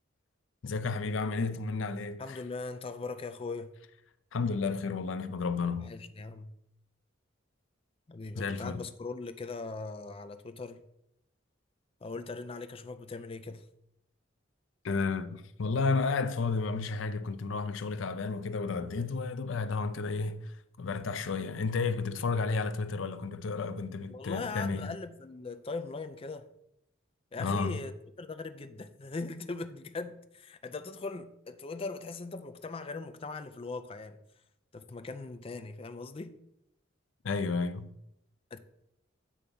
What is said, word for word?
ازيك يا حبيبي؟ عامل ايه؟ طمنا عليك. الحمد لله، انت اخبارك يا اخويا؟ الحمد لله بخير والله، نحمد ربنا. وحشني يا عم. حبيبي، زي كنت قاعد الفل. بسكرول كده على تويتر. قلت ارن عليك اشوفك بتعمل ايه كده. أه والله انا قاعد فاضي ما بعملش حاجه، كنت مروح من شغلي تعبان وكده واتغديت ويا دوب قاعد اهون كده ايه، برتاح شويه. انت ايه كنت بتتفرج عليه على تويتر ولا كنت بتقرا كنت بت... والله قاعد بتعمل ايه؟ بقلب في التايم لاين كده. يا اه. اخي تويتر ده غريب جدا. انت بجد، انت بتدخل تويتر بتحس انت في مجتمع غير المجتمع اللي في الواقع يعني. انت في مكان تاني، فاهم قصدي؟ ايوه ايوه.